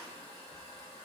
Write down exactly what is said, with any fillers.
(no speech)